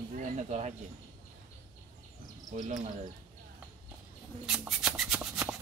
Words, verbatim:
Ini tu lagi. Bolong ada.